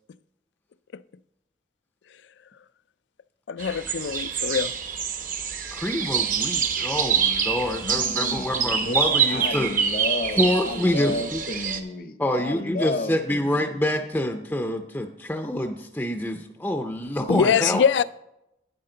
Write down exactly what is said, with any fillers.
I'm having cream of wheat for real. Cream of wheat? Oh, Lord. I remember when my mother used to force me to... Oh, you, you just sent me right back to, to, to childhood stages. Oh, Lord. Yes, help. yes.